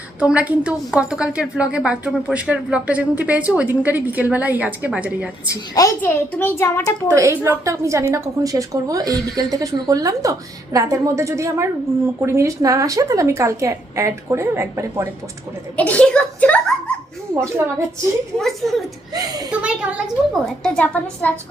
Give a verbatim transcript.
তোমরা কিন্তু গতকালকের ব্লগে বাথরুমের পরিষ্কার ব্লগটা যেদিনকে পেয়েছো ওই দিনকারই বিকেলবেলা এই আজকে বাজারে যাচ্ছি। এই যে তুমি এই জামাটা পরে, তো এই ব্লগটা আমি জানি না কখন শেষ করব, এই বিকেল থেকে শুরু করলাম, তো রাতের মধ্যে যদি আমার কুড়ি মিনিট না আসে তাহলে আমি কালকে অ্যাড করে একবারে পরে পোস্ট করে দেবো। এটা কি করছো? মশলা মাখাচ্ছি। মশলা তোমার কেমন লাগছে বলবো? একটা জাপানিজ রাজ